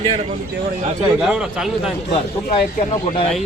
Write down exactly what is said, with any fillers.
चालू आहे का? बरं, तुमचा एक्क्याण्णव फूट आहे.